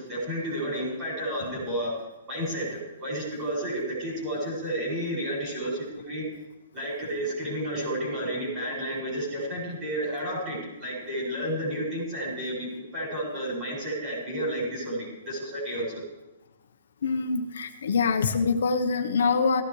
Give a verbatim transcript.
Definitely, they got an impact on the mindset. Why? Just because if the kids watches any reality shows, it could be like they screaming or shouting or any bad languages. Definitely, they adopt it. Like they learn the new things and they will impact on the, the mindset and behave like this only. The society also. Hmm. Yeah, so because uh, now